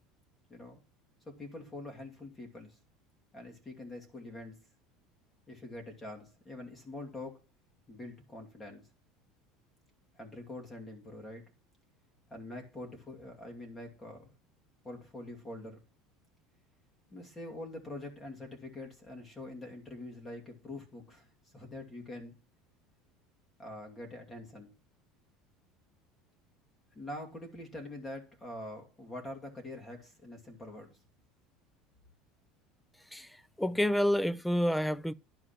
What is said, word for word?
you know. So people follow helpful peoples and speak in the school events if you get a chance. Even small talk build confidence and records and improve, right? And make portfolio, I mean make uh, portfolio folder. You know, save all the project and certificates and show in the interviews like a proof book so that you can uh, get attention. Now, could you please tell me that uh, what are the career hacks in a simple words? Okay, well, if uh, I have to